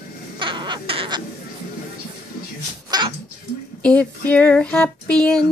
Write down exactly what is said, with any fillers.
If you're happy and